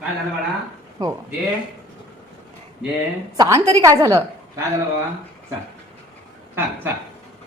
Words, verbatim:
काय झालं बाळा? हो जे जे सांग तरी काय झालं? काय झालं बाबा? सांग सांग सांग